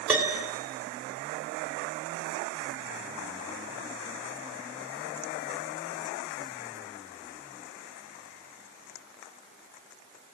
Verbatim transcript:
(no speech)